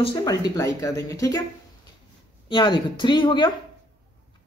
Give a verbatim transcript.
से मल्टीप्लाई कर देंगे। ठीक है, यहाँ देखो थ्री हो गया